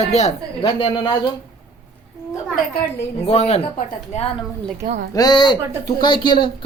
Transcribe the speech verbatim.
द्या गंध्यानं ना अजून कपडे काढले गोंगण कपाटातले आण म्हणलं की तू काय केलं